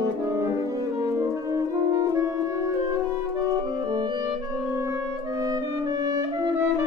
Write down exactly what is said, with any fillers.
(no speech)